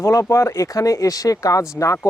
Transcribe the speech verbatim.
developer এখানে এসে কাজ না